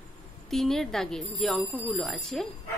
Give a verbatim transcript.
তিনের দাগের যে অঙ্কগুলো আছে